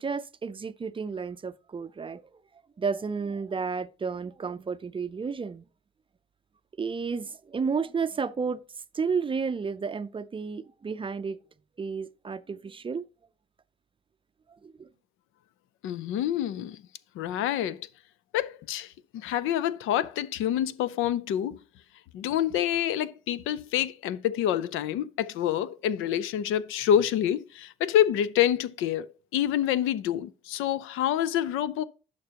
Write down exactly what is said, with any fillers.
just executing lines of code, right? Doesn't that turn comfort into illusion? Is emotional support still real if the empathy behind it is artificial? Hmm. Right. But have you ever thought that humans perform too? Don't they, like, people fake empathy all the time at work, in relationships, socially, but we pretend to care even when we don't. So, how is a robot?